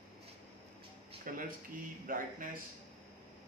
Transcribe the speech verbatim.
colours की brightness